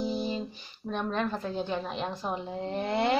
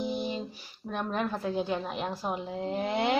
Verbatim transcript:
Mudah-mudahan Fatah jadi anak yang soleh,